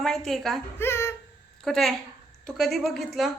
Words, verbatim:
माहितीये का? कुठे? तू कधी बघितलं?